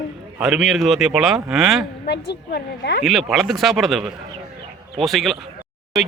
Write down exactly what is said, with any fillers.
அருமையாக இருக்குது பார்த்தியா பழம். இல்லை பழத்துக்கு சாப்பிட்றது பூசைக்கலாம்